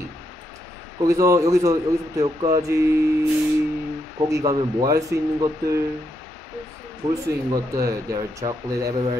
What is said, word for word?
거기서 여기서 여기서부터 여기까지 거기 가면 뭐 할 수 있는 것들? 볼 수 있는 것들. There are chocolate everywhere.